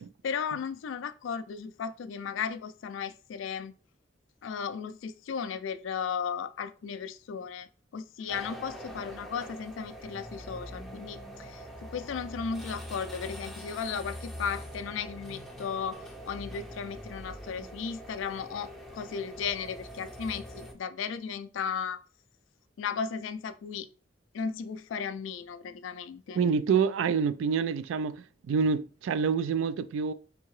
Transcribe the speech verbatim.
Però non sono d'accordo sul fatto che magari possano essere, uhm, un'ossessione per uh, alcune persone, ossia non posso fare una cosa senza metterla sui social, quindi su questo non sono molto d'accordo. Per esempio, se io vado da qualche parte non è che mi metto ogni due o tre a mettere una storia su Instagram o cose del genere, perché altrimenti davvero diventa una cosa senza cui non si può fare a meno praticamente. Quindi tu hai un'opinione, diciamo, di uno, cioè lo usi molto più